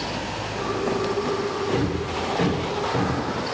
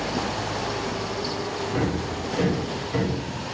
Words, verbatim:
(no speech)